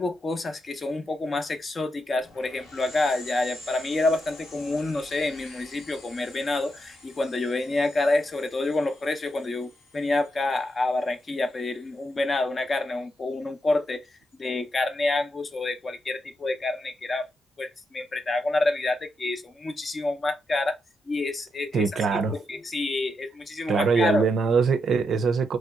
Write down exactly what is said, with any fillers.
cosas que son un poco más exóticas. Por ejemplo, acá ya, ya para mí era bastante común, no sé, en mi municipio comer venado, y cuando yo venía acá, sobre todo yo con los precios, cuando yo venía acá a Barranquilla a pedir un venado, una carne, un, un, un corte de carne Angus o de cualquier tipo de carne que era, pues me enfrentaba con la realidad de que son muchísimo más caras, y es, es, sí, es claro. así porque sí, es muchísimo claro, más caro. Claro, y el venado, se, eso se